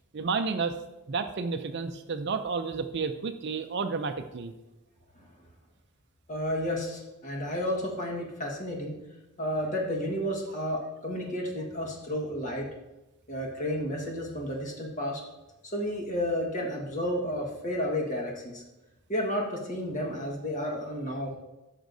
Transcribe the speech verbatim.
reminding us that significance does not always appear quickly or dramatically. Uh, yes, and I also find it fascinating uh, that the universe uh, communicates with us through light, uh, carrying messages from the distant past, so we uh, can observe uh, faraway galaxies. We are not seeing them as they are now.